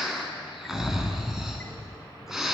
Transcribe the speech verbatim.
(no speech)